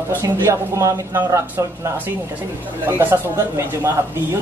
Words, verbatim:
Tapos hindi ako gumamit ng rock salt na asin kasi pagka sa sugat medyo mahapdi yun.